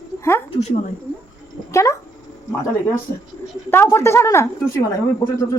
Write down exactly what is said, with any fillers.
হ্যাঁ চুষি বানাই কেন মাজা লেগে আসছে তাও করতে ছাড়ো না চুষি বানাই আমি বসে